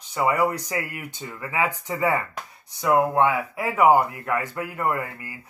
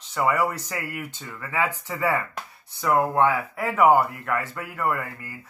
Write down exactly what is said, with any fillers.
So I always say YouTube, and that's to them. So, uh, and all of you guys, but you know what I mean.